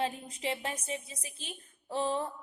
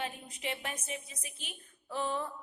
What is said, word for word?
रही हूँ step by step, जैसे कि ओ